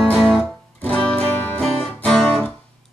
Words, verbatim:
(no speech)